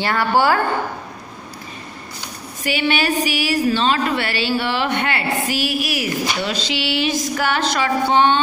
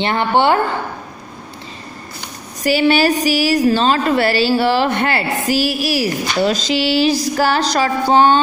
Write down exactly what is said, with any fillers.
यहाँ पर सेम है she is not wearing a hat, she is, तो शी इज का शॉर्ट फॉर्म